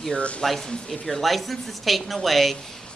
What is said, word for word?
your license. If your license is taken away,